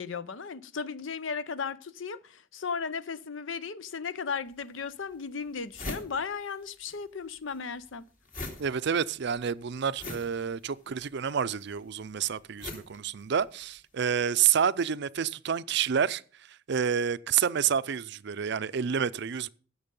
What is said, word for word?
geliyor bana. Hani tutabileceğim yere kadar tutayım. Sonra nefesimi vereyim. İşte ne kadar gidebiliyorsam gideyim diye düşünüyorum. Bayağı yanlış bir şey yapıyormuşum ben meğersem. Evet evet, yani bunlar e, çok kritik önem arz ediyor uzun mesafe yüzme konusunda. E, sadece nefes tutan kişiler e, kısa mesafe yüzücüleri, yani elli metre, yüz